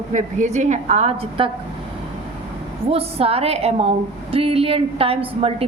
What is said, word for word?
में भेजे हैं आज तक, वो सारे अमाउंट ट्रिलियन टाइम्स मल्टी